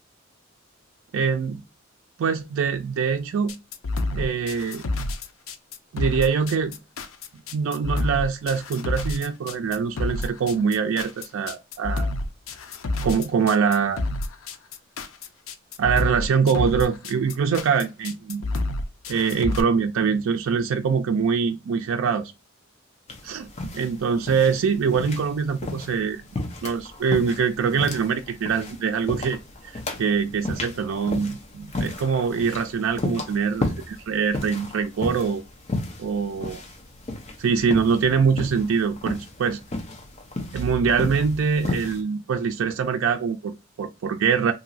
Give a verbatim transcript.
Em, pues de, de hecho, eh, diría yo que no, no, las, las culturas indígenas por lo general no suelen ser como muy abiertas a, a- como, como a la, a la relación con otros, incluso acá en, eh, en Colombia también su- suelen ser como que muy, muy cerrados. Entonces, sí, igual en Colombia tampoco se, no, es- eh, cre- creo que en Latinoamérica en general es algo que, que, que se acepta, ¿no? Es como irracional como tener re- re- rencor o, o sí, sí, no, no tiene mucho sentido, porque pues mundialmente el, pues la historia está marcada como por, por, por guerra